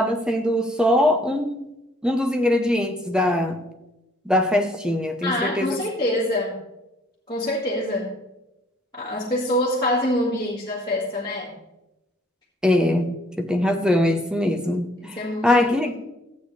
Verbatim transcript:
acaba sendo só um, um dos ingredientes da, da festinha. Tenho ah, certeza. Com certeza. Com certeza. As pessoas fazem o ambiente da festa, né? É, você tem razão, é isso mesmo. Isso é muito... Ai, que,